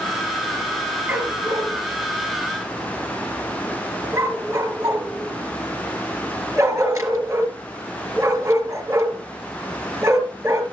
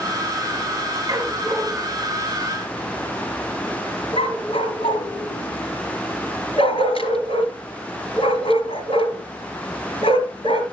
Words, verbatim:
(no speech)